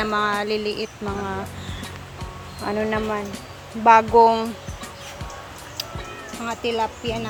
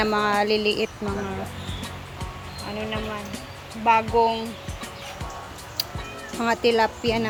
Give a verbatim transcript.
mga liliit, mga ano naman, bagong mga tilapia na